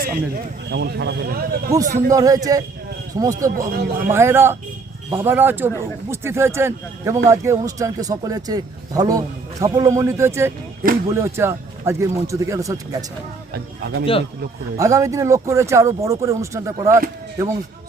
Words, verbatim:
কেমন সাড়া পেলেন? খুব সুন্দর হয়েছে। সমস্ত মায়েরা বাবারা উপস্থিত হয়েছেন এবং আজকে অনুষ্ঠানকে সকলে হচ্ছে ভালো সাফল্যমণ্ডিত হয়েছে এই বলে হচ্ছে আজকে মঞ্চ থেকে সব গেছে। আগামী দিনে লক্ষ্য রয়েছে আরও বড় করে অনুষ্ঠানটা করার এবং